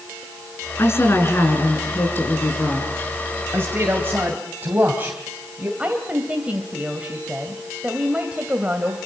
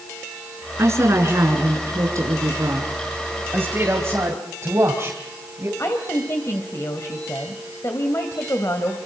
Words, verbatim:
I said I had and hoped it would be well. I stayed outside to watch. You... I've been thinking, Theo, she said, that we might take a run over